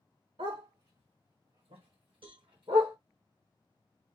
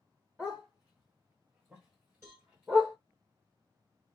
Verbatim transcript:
(no speech)